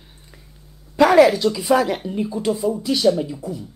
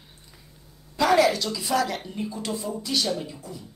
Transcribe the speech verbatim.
Pale alichokifanya ni kutofautisha majukumu.